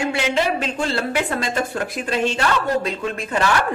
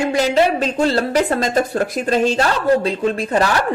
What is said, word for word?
blender बिल्कुल लंबे समय तक सुरक्षित रहेगा, वो बिल्कुल भी खराब